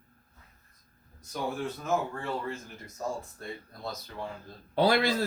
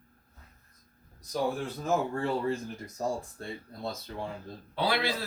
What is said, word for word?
So there's no real reason to do solid state unless you wanted to... Only reason to